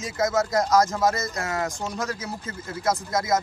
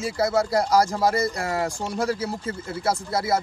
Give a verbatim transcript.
ये कई बार का आज हमारे सोनभद्र के मुख्य विकास अधिकारी